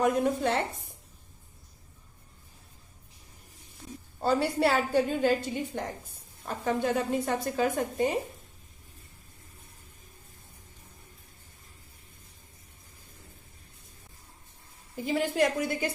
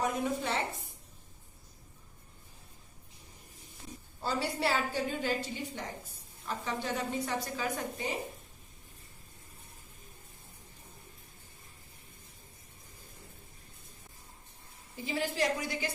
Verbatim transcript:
ऑर्गेनोफ्लेक्स, और मैं इसमें ऐड कर रही हूँ रेड चिली फ्लेक्स। आप कम ज्यादा अपने हिसाब से कर सकते हैं। देखिए मैंने इसमें पूरी तरीके